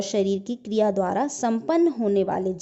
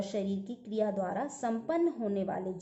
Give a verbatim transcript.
शरीर की क्रिया द्वारा संपन्न होने वाले